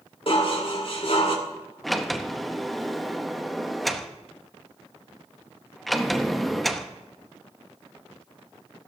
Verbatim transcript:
(no speech)